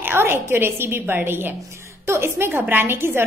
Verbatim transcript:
और एक्यूरेसी भी बढ़ रही है। तो इसमें घबराने की जरूरत